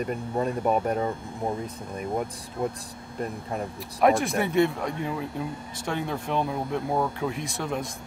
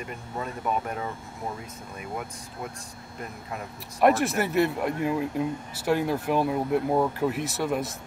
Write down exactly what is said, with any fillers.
They've been running the ball better more recently. What's what's been kind of the spark I just there? think they've, you know, in studying their film, they're a little bit more cohesive as